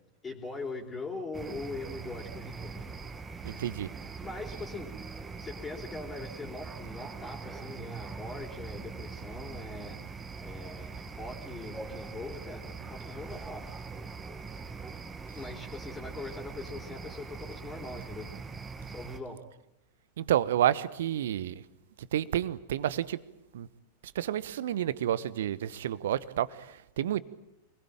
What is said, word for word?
E-boy ou e-girl ou, ou emo e gótico? Entendi. Mas, tipo assim, você pensa que ela vai ser mó, mó papo, assim, é morte, é depressão, é, é rock, rock and roll, é, rock and roll não é papo. Mas, tipo assim, você vai conversar com a pessoa assim, a pessoa é totalmente normal, entendeu? Só o visual. Então, eu acho que, que tem, tem, tem bastante, especialmente essas meninas que gostam de, desse estilo gótico e tal, tem muito,